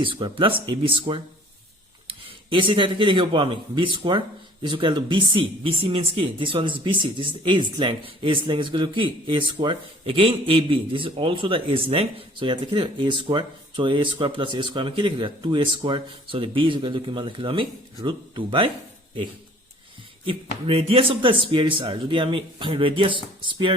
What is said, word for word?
square plus ab square. ac theta ki likhibo ami b square is equal to bc. bc means ki this one is bc, this is edge length. Edge length is equal to ki a square. Again ab, this is also the edge length. So yat likhibo a square. So a square plus a square ami ki likhibo two a square. So the b is equal to kiman likhilo ami root two by a. If radius of the sphere is r, jodi ami radius sphere